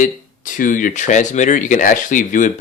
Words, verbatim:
it to your transmitter, you can actually view it